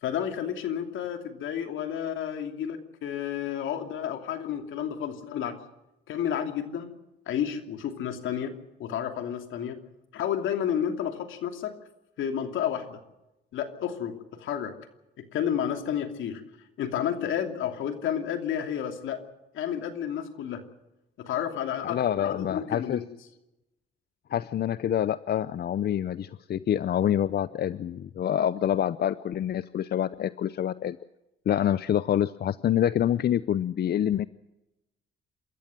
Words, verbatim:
فده ما يخليكش ان انت تتضايق ولا يجي لك آه، عقده او حاجه من الكلام ده خالص، لا بالعكس، كمل عادي جدا، عيش وشوف ناس تانية وتعرف على ناس تانية. حاول دايما ان انت ما تحطش نفسك في منطقه واحده، لا اخرج، اتحرك، اتكلم مع ناس تانية كتير. انت عملت اد او حاولت تعمل اد ليها هي بس، لا اعمل اد للناس كلها، اتعرف على لا اكبر لا عدد بقى ممكن من حاسس الناس. حاسس ان انا كده، لا انا عمري ما دي شخصيتي، انا عمري ما ببعت اد اللي هو افضل ابعت بقى لكل الناس، كل شويه ابعت اد، كل شويه ابعت اد. لا انا مش كده خالص، وحاسس ان ده كده ممكن يكون بيقل مني.